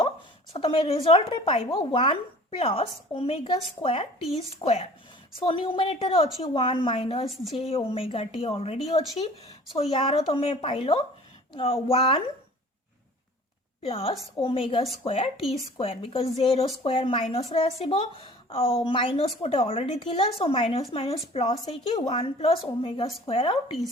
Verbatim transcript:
सो तुम रिजल्ट रे पाइबो one plus omega square T square so numerator अच्छी वन माइनस जे omega T already अच्छी सो यार तुम pilo one plus omega square T square because J row square minus रे आसीबो minus गोटे already थिला so minus minus plus है कि one plus omega square और टी